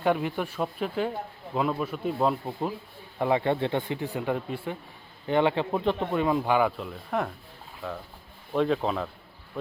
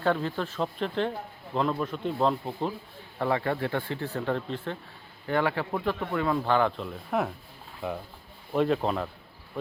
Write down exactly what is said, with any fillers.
ঢাকার ভিতর সবচেয়ে ঘনবসতি বনপুকুর এলাকা, যেটা সিটি সেন্টারের পিছে। এই এলাকায় পর্যাপ্ত পরিমাণ ভাড়া চলে। হ্যাঁ, ওই যে কর্নার